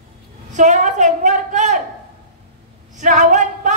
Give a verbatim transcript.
सोळा सोमवार कर, श्रावण